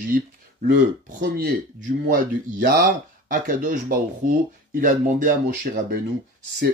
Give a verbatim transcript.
d'Égypte, le premier du mois de Iyar, Akadosh Baruch Hu, il a demandé à Moshe Rabbeinu, c'est